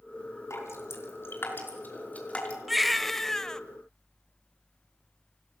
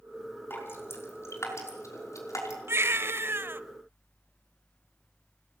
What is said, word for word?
(no speech)